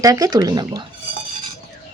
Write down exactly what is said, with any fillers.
এটাকে তুলে নেব।